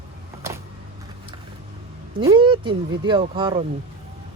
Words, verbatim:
นี่ตินวิดีโอคาร์นี่